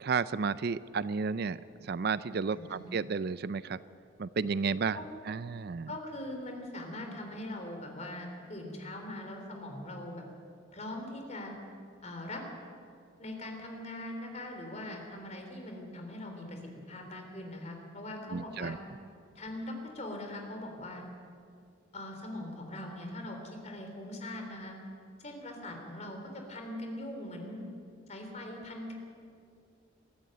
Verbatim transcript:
ถ้าสมาธิอันนี้แล้วเนี่ยสามารถที่จะลดความเครียดได้เลยใช่ไหมครับมันเป็นยังไงบ้างอาก็คือมันสามารถทำให้เราแบบว่าตื่นเช้ามาแล้วสมองเราแบบพร้อมที่จะอ่ารับในการทำงานนะคะหรือว่าทำอะไรที่มันทำให้เรามีประสิทธิภาพมากขึ้นนะคะเพราะว่าเขาบอกว่าดีจังทางดรโจนะคะเขาบอกว่าเอ่อสมองของเราเนี่ยถ้าเราคิดอะไรฟุ้งซ่านนะคะเส้นประสาทของเราก็จะพันกันยุ่งเหมือนสายไฟพัน